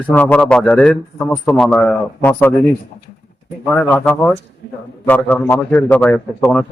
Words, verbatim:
সোনাপাড়া বাজারের সমস্ত মশা জিনিস এখানে রাখা হয়, যার কারণে মানুষের যাতায়াত করতে অনেক